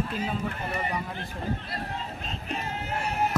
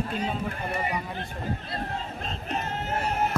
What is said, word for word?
তিন নম্বর খেলোয়াড় বাঙালি ছেলে।